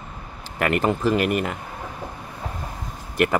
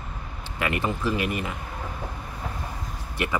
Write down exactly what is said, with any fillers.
แต่นี้ต้องพึ่งไอ้นี่นะเจต